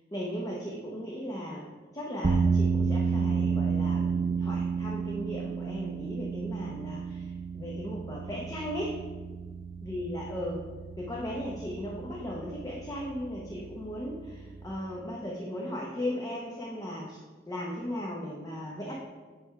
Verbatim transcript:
Này, nhưng mà chị cũng nghĩ là chắc là chị cũng sẽ phải, gọi là, hỏi thăm kinh nghiệm của em tí về cái màn, à, về cái mục, ờ, vẽ tranh ấy. Vì là ừ, vì con bé nhà chị nó cũng bắt đầu nó thích vẽ tranh nên là chị cũng muốn ờ, bao giờ chị muốn hỏi thêm em xem là làm thế nào để mà vẽ